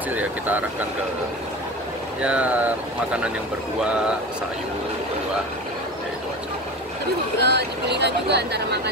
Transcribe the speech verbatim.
Ya kita arahkan ke ya makanan yang berbuah, sayur, buah, ya itu aja. Jadi uh, dipilihkan juga antara makan